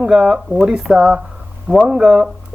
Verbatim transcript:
ವಂಗ Orissa, ವಂಗ